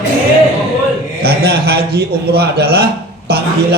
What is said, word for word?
Karena haji umroh adalah panggilan